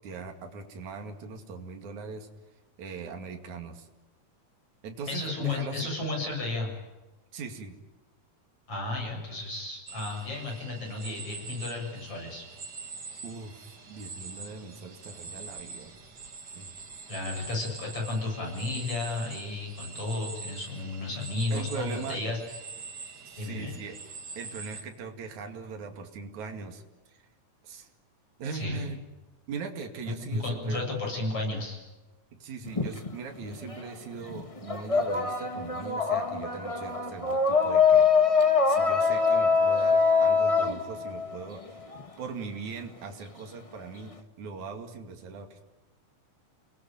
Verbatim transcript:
ya aproximadamente unos dos mil dólares eh, americanos. Eso es Entonces, un buen, déjalo eso es así. un buen sueldo ya. Sí, sí. Ah, ya, entonces, ah, ya imagínate, ¿no? Diez mil dólares mensuales. Uf, diez mil dólares mensuales te arregla la vida. Mm. Claro, estás, estás con tu familia y con todos, tienes unos El amigos, ¿no? Te problema, digas, dime, sí, dime. sí. El problema es que tengo que dejarlos, ¿verdad? Por cinco años. Sí, Eh, mira que, que yo sí, un yo contrato siempre, por cinco años. sí, sí, yo, s- mira que yo siempre he sido muy egoísta conmigo, o sea, y yo también soy el segundo tipo de que si yo sé que me puedo dar algo de lujo, si me puedo, por mi bien, hacer cosas para mí, lo hago sin pensar la,